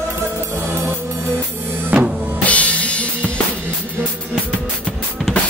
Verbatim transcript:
(no speech)